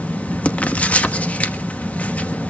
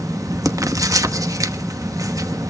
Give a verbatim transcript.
(no speech)